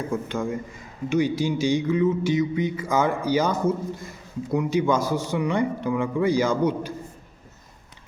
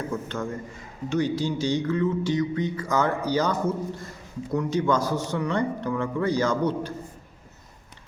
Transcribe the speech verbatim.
করতে হবে। দুই তিনটে ইগলু, টিউপিক আর ইয়াহুত কোনটি বাসস্থান নয়? তোমরা করবে ইয়াবুত।